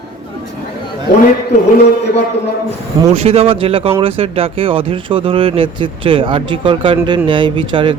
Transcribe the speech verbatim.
মুর্শিদাবাদ জেলা কংগ্রেসের ডাকে অধীর চৌধুরীর নেতৃত্বে আর জি কর কাণ্ডের ন্যায় বিচারের